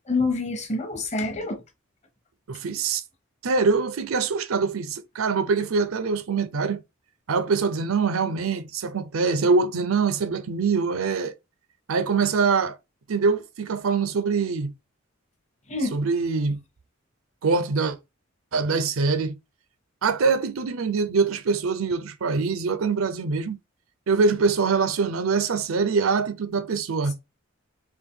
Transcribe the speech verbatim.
Eu não vi isso, não, sério? Eu fiz, sério, eu fiquei assustado. Eu fiz, caramba, eu peguei e fui até ler os comentários. Aí o pessoal dizendo, não, realmente, isso acontece. Aí o outro dizendo, não, isso é Black Mirror. É... Aí começa, entendeu? Fica falando sobre, sobre corte da, das séries. Até a atitude mesmo de, de outras pessoas em outros países, ou até no Brasil mesmo. Eu vejo o pessoal relacionando essa série à atitude da pessoa.